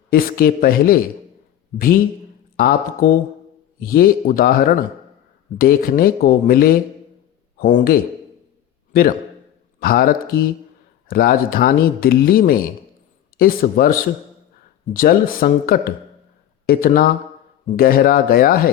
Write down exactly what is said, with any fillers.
इसके पहले भी आपको ये उदाहरण देखने को मिले होंगे। फिर भारत की राजधानी दिल्ली में इस वर्ष जल संकट इतना गहरा गया है